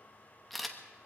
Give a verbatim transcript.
(no speech)